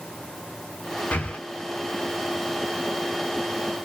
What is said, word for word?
(no speech)